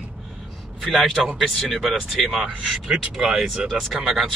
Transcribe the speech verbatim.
Vielleicht auch ein bisschen über das Thema Spritpreise. Das kann man ganz